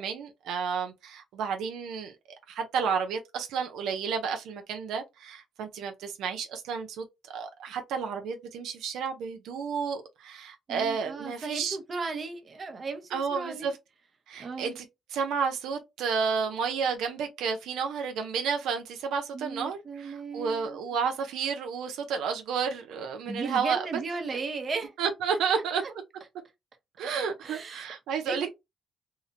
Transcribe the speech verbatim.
كمان آمم، وبعدين حتى العربيات أصلًا قليلة بقى في المكان ده، فأنتِ ما بتسمعيش أصلًا صوت حتى العربيات بتمشي في الشارع بهدوء إمم، آآ، آه، ما فيش فيمشوا بسرعة ليه؟ هيمشوا آه بسرعة ليه؟ بالضبط، آه. أنتِ سامعة صوت مَيّة جنبِك في نهر جنبنا، فأنتِ سامعة صوت يا النهر و سلام! وعصافير وصوت الأشجار من دي الهوا الجنة دي بس. والّا إيه؟ عايزة أقول أنتِ لِك